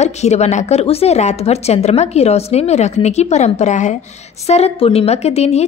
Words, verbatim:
और खीर बनाकर उसे रात भर चंद्रमा की रोशनी में रखने की परंपरा है। शरद पूर्णिमा के दिन ही